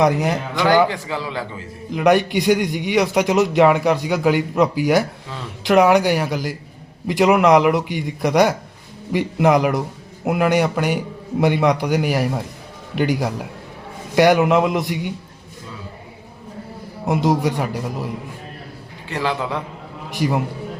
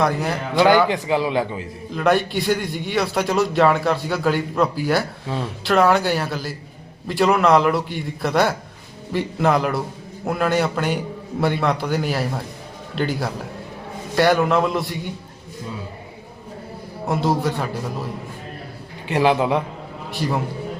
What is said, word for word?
ਲੜਾਈ ਕਿਸ ਗੱਲੋਂ ਲੈ ਕੇ ਹੋਈ ਸੀ? ਲੜਾਈ ਕਿਸੇ ਦੀ ਸੀਗੀ, ਉਸ ਤਾਂ ਚਲੋ ਜਾਣਕਾਰ ਸੀਗਾ, ਗਲੀ ਭਰਾਪੀ ਹੈ, ਛੁਡਾਣ ਗਏ ਆ ਇਕੱਲੇ ਵੀ ਚਲੋ ਨਾ ਲੜੋ, ਕੀ ਦਿੱਕਤ ਹੈ ਵੀ ਨਾ ਲੜੋ। ਉਹਨਾਂ ਨੇ ਆਪਣੇ ਮੇਰੀ ਮਾਤਾ ਦੇ ਨਜਾਇਜ਼ ਮਾਰੀ, ਜਿਹੜੀ ਗੱਲ ਹੈ ਪਹਿਲ ਉਹਨਾਂ ਵੱਲੋਂ ਸੀਗੀ, ਹੁਣ ਦੂਰ ਫਿਰ ਸਾਡੇ ਵੱਲੋਂ ਹੋਏਗੀ। ਕਿੰਨਾ ਤੁਹਾਡਾ? ਸ਼ਿਵਮ।